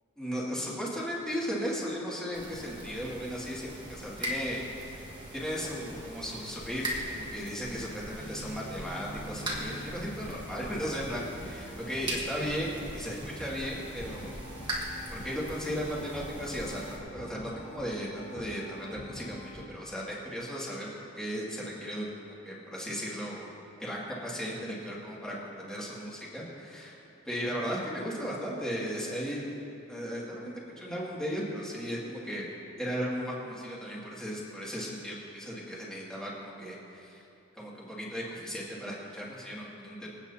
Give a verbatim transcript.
No, supuestamente dicen eso, yo no sé en qué sentido lo ven así, sí, porque, o sea, tiene, tiene su, como su, su beat, que dicen que supuestamente son matemáticos, son, yo lo siento normal, no sé, en plan, ok, está bien y se escucha bien, pero ¿por qué lo consideran matemáticos así? O sea, no, o sea, no es como de tanto de aprender música mucho, pero, o sea, es curioso saber por qué se requiere, como que, por así decirlo, gran capacidad intelectual como para comprender su música. Pero la verdad es que me gusta bastante. Es, ahí, eh, realmente escuché un álbum de ellos, pero sí, es como que era el álbum más conocido también por ese, por ese sentido, por eso de que se necesitaba como que, como que un poquito de coeficiente para escucharlo. Si yo no, no